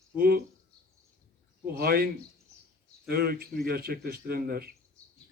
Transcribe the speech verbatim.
Bu, bu hain terör örgütünü gerçekleştirenler,